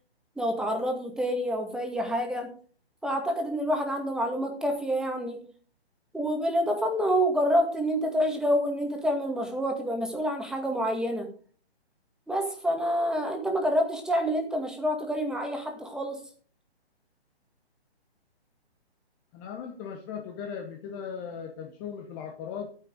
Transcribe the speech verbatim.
لو تعرض له تاني أو في أي حاجة. فأعتقد إن الواحد عنده معلومات كافية يعني. وبالإضافة إنه جربت إن أنت تعيش جو إن أنت تعمل مشروع تبقى مسؤول عن حاجة معينة. بس فأنا أنت ما جربتش تعمل أنت مشروع تجاري مع أي حد خالص؟ انا عملت مشروع تجاري قبل كده، كان شغل في العقارات.